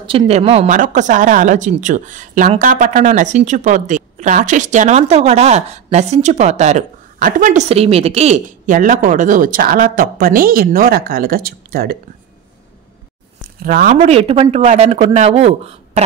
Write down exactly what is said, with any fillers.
వచ్చిందేమో మరొక్కసారి ఆలోచించు. లంకా పట్టణం నశించిపోద్ది, రాక్షస్ జనమంతా కూడా నశించిపోతారు. అటువంటి స్త్రీ మీదకి వెళ్ళకూడదు, చాలా తప్పని ఎన్నో రకాలుగా చెప్తాడు. రాముడు ఎటువంటి వాడనుకున్నావు?